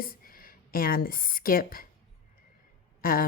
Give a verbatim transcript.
and skip um,